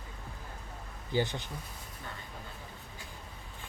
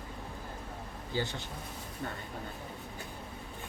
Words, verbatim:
Yaşasın.